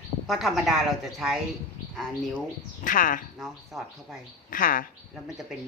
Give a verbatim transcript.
เพราะธรรมดาเราจะใช้นิ้วค่ะเนาะสอดเข้าไปค่ะแล้วมันจะเป็น